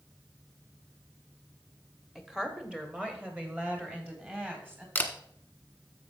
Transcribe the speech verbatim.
A carpenter might have a ladder and an axe, and